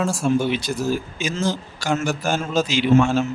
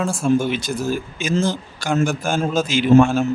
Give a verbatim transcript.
ാണ് സംഭവിച്ചത് എന്ന് കണ്ടെത്താനുള്ള തീരുമാനം